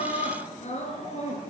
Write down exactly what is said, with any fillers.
(no speech)